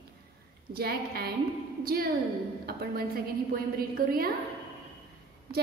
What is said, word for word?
Jack and जिल. आपण once again ही poem read करूया.